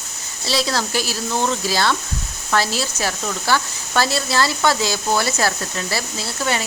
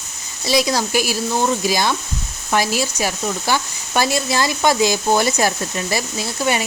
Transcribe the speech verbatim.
ഇതിലേക്ക് നമുക്ക് ഇരുന്നൂറ് ഗ്രാം പനീർ ചേർത്ത് കൊടുക്കാം. പനീർ ഞാനിപ്പോൾ അതേപോലെ ചേർത്തിട്ടുണ്ട്. നിങ്ങൾക്ക് വേണമെങ്കിൽ